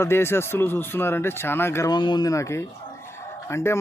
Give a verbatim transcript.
దేశస్తులు చూస్తున్నారంటే చాలా గర్వంగా ఉంది నాకు. అంటే